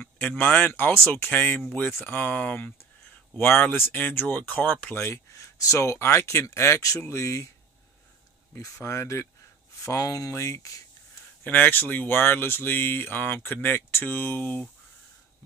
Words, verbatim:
and mine also came with um, wireless Android CarPlay, so I can actually, let me find it, phone link, can actually wirelessly um, connect to